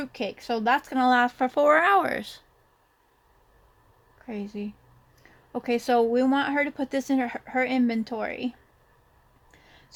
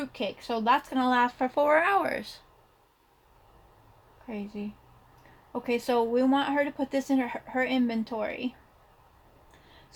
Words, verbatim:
fruitcake, so that's gonna last for four hours. Crazy. Okay, so we want her to put this in her, her inventory.